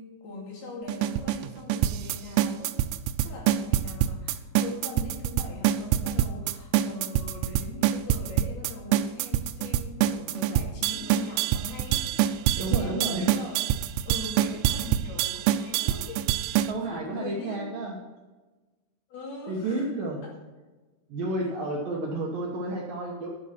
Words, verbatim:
của cái show đấy xong rồi về nhà tức là từ ngày nào mà cuối tuần ấy, thứ bảy là bắt đầu uh, đến cái giờ đấy bắt đầu xem xem một giải trí nào mà hay. Đúng rồi, đúng rồi. Ừ, Tấu hài của thằng Y Chang đó ừ. Thì biết được vui. Ờ tôi bình thường tôi tôi hay coi